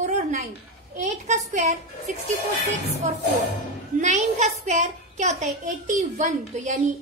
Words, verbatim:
Four और nine. Eight का square sixty four, six और फोर। नाइन का स्क्वायर क्या होता है? Eighty one. तो यानी